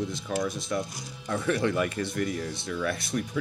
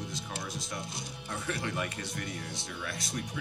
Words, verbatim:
with his cars and stuff. I really like his videos. They're actually pretty